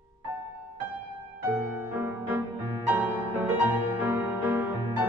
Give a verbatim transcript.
(no speech)